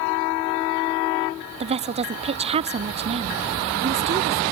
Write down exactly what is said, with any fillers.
The vessel doesn't pitch half so much now. I must do this.